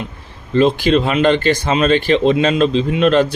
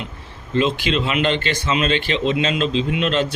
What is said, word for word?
লক্ষ্মীর ভাণ্ডারকে সামনে রেখে অন্যান্য বিভিন্ন রাজ্যে